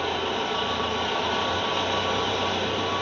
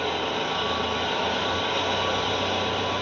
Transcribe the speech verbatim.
(no speech)